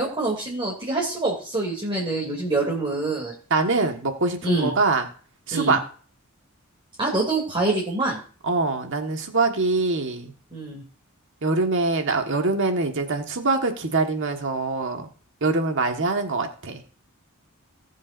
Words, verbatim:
에어컨 없이는 어떻게 할 수가 없어. 요즘에는 요즘 여름은. 나는 먹고 싶은 음. 거가 수박. 음. 아 너도 과일이구만. 어, 나는 수박이 음. 여름에 나 여름에는 이제 다 수박을 기다리면서 여름을 맞이하는 것 같아.